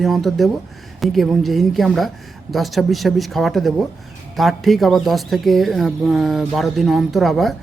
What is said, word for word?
অন্তর দেবো এবং যেদিনকে আমরা দশ ছাব্বিশ ছাব্বিশ খাওয়াটা দেবো তার ঠিক আবার দশ থেকে বারো দিন অন্তর আবার